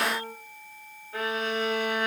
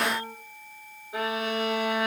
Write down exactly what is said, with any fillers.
(no speech)